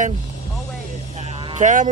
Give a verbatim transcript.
Always. Camera.